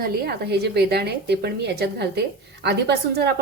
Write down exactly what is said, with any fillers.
झाली. आता हे जे बेदाणे ते पण मी याच्यात घालते. आधीपासून जर आपण